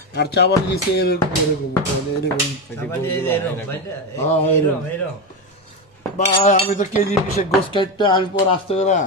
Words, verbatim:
আর চাবাল দিছে এরকম এরকম এরকম বা আমি তো কেজি বিশেষ গোস কাটতে আমি পর আসতে